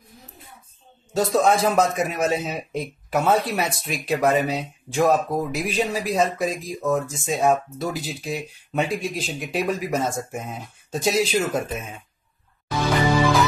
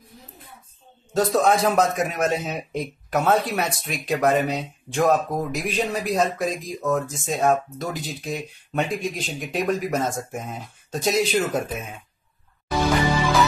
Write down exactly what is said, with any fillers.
दोस्तों आज हम बात करने वाले हैं एक कमाल की मैथ्स ट्रिक के बारे में जो आपको डिवीजन में भी हेल्प करेगी और जिससे आप दो डिजिट के मल्टीप्लिकेशन के टेबल भी बना सकते हैं। तो चलिए शुरू करते हैं।